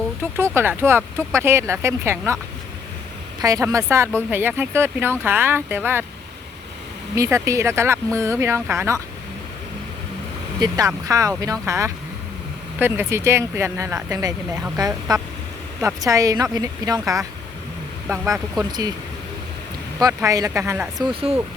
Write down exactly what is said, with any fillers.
ทุกๆกันแหละทั่วทุกประเทศแหละเข้มแข็งเนาะภัยธรรมชาติบนภัยยักษ์ให้เกิดพี่น้องขาแต่ว่ามีสติแล้วก็รับมือพี่น้องขาเนาะติดตามข่าวพี่น้องขาเพิ่นก็ชี้แจ้งเตือนนั่นแหละจังใดจังใดเขาก็ปรับปรับใช้เนาะพี่น้องขาบางว่าทุกคนชีปลอดภัยแล้วก็หันละสู้ๆ